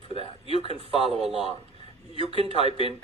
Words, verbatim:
for that. You can follow along. You can type in